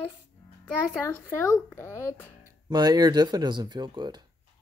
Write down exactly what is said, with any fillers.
It doesn't feel good. My ear definitely doesn't feel good.